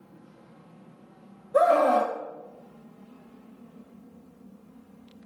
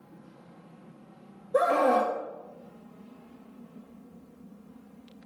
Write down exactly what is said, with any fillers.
(no speech)